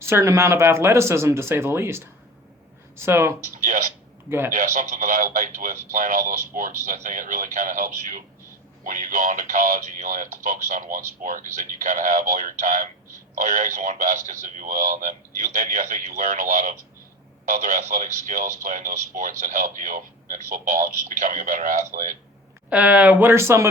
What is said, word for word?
certain amount of athleticism, to say the least. So yes, go ahead. Yeah, something that I liked with playing all those sports is I think it really kind of helps you when you go on to college and you only have to focus on one sport, because then you kind of have all your time, all your eggs in one basket, if you will, and then you and you, I think you learn a lot of other athletic skills playing those sports that help you in football, just becoming a better athlete. Uh, what are some of